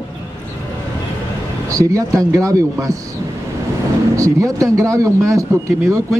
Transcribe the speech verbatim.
¿Sería tan grave o más? Sería tan grave o más porque me doy cuenta